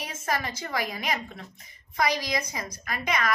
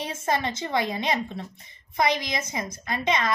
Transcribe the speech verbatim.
ఇస్తాను వచ్చి వై అని అనుకున్నాం. ఫైవ్ ఇయర్స్ హెన్స్ అంటే